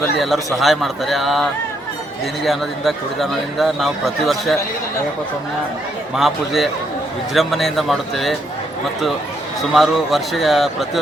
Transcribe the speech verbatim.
ಎಲ್ಲರೂ ಸಹಾಯ ಮಾಡ್ತಾರೆ. ಆ ದೇಣಿಗೆ ಹಣದಿಂದ ಕುರಿದಾನದಿಂದ ನಾವು ಪ್ರತಿ ವರ್ಷ ಅಯ್ಯಪ್ಪ ಸ್ವಾಮಿಯ ಮಹಾಪೂಜೆ ವಿಜೃಂಭಣೆಯಿಂದ ಮಾಡುತ್ತೇವೆ ಮತ್ತು ಸುಮಾರು ವರ್ಷ ಪ್ರತಿ